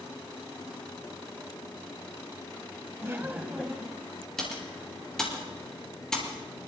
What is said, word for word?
(no speech)